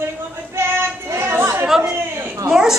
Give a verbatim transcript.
On the back, dancing. More